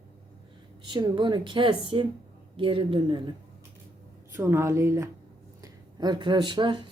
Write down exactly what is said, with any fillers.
Şimdi bunu keseyim. Geri dönelim. Son haliyle. Arkadaşlar